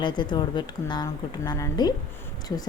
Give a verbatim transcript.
అయితే తోడు పెట్టుకుందాం అనుకుంటున్నానండి. చూసా